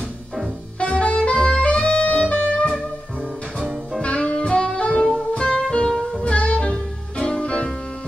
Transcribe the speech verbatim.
(no speech)